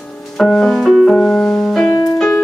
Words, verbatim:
(no speech)